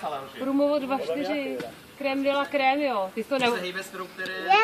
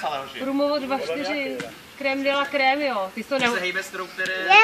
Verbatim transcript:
Rumovo dva čtyři. Krém dělá krém, jo. Ty jsi to ne... Se hejbe s tou, které...